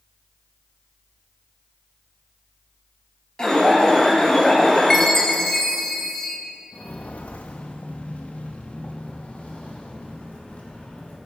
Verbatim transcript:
(no speech)